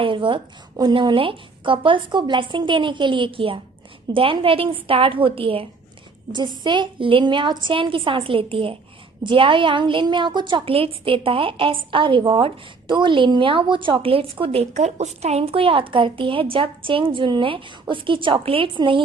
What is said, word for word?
Firework उन्होंने couples को blessing देने के लिए किया। देन वेडिंग स्टार्ट होती है, जिससे लिन मियाओ चैन की सांस लेती है। जियाओ यांग लिन मियाओ को चॉकलेट्स देता है एज अ रिवॉर्ड, तो लिन मियाओ वो चॉकलेट्स को देखकर उस टाइम को याद करती है जब चेंग जुन ने उसकी चॉकलेट्स नहीं